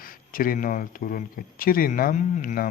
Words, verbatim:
ciri nol turun ke ciri enam, enam